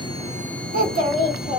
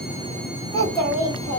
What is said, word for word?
The thirty-fifth.